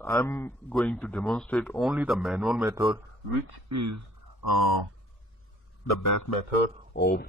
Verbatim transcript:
I'm going to demonstrate only the manual method, which is uh, the best method of